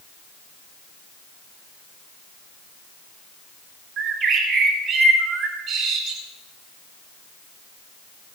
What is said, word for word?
(no speech)